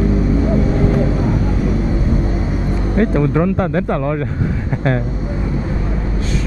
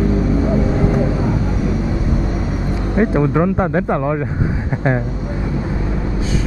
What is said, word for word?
Eita, o drone tá dentro da loja.